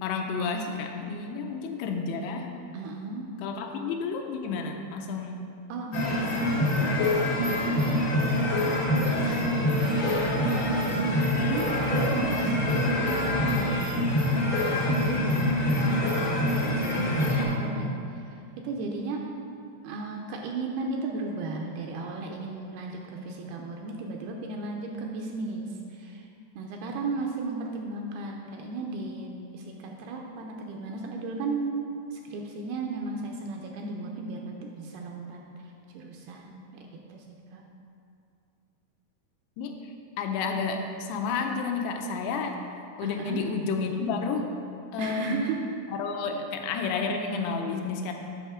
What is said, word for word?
Orang tua sih Kak, ininya mungkin kerja. Ah. Kalau Kak Vindi dulu gimana? Langsung Oh. Itu jadinya, eee, keinginan itu berubah, dari awalnya ingin lanjut ke fisika murni, tiba-tiba pengen lanjut ke bisnis. Nah, sekarang masih mempertimbangkan, kayaknya di fisika terapan atau gimana, soalnya dulu kan skripsinya memang saya sengajakan di murni biar nanti bisa lompat jurusan, kayak gitu sih, Kak. Ini ada agak samaan kita nih Kak, saya udah di ujung itu baru, eee, baru kan akhir-akhir ini kenal bisnis kan.